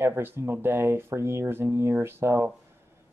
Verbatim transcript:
every single day for years and years. So